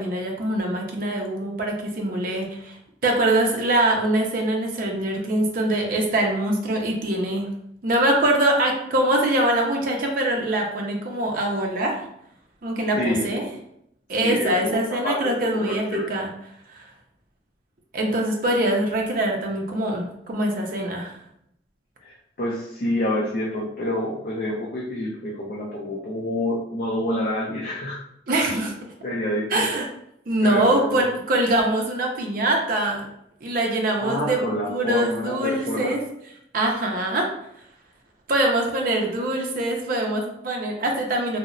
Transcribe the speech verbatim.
haya como una máquina de humo para que simule. ¿Te acuerdas la, una escena en Stranger Things donde está el monstruo y tiene, no me acuerdo a cómo se llama la muchacha, pero la pone como a volar, como que la Sí, posee? sí, Esa, es esa como escena capaz de creo que es muy controlarse. épica. Entonces podrías recrear también como, como esa escena. Pues sí, a ver si de pronto, pero pues sería un poco difícil porque como la pongo por modo volar a alguien, sería difícil. No, Pero, pon- colgamos una piñata y la llenamos de ah, con la puros forma, de acuerdo. dulces. Ajá. Podemos poner dulces, podemos poner hasta también